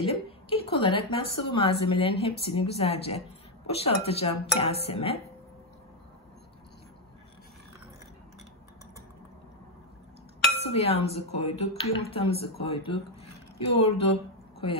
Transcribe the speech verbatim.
İlk olarak ben sıvı malzemelerin hepsini güzelce boşaltacağım kaseme. Sıvı yağımızı koyduk, yumurtamızı koyduk, yoğurdu koyalım.